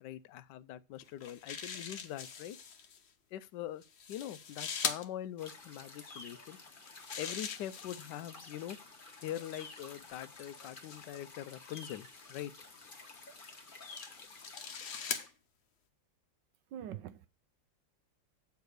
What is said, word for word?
right? I have that mustard oil, I can use that, right? If uh, you know that palm oil was the magic solution, every chef would have, you know hair like uh, that uh, cartoon character Rapunzel, right? Hmm.